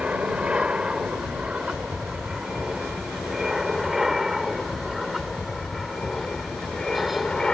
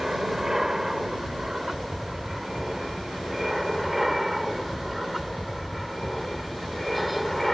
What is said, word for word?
(no speech)